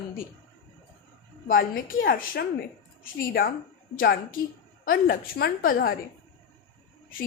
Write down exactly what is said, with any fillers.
मंदिर। वाल्मीकि आश्रम में श्री राम, जानकी और लक्ष्मण पधारे।